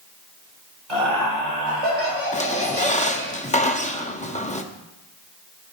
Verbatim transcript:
(no speech)